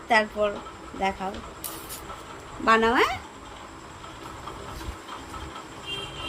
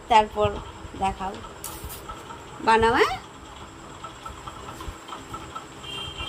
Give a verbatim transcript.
তারপর দেখাবো। বানাও। হ্যাঁ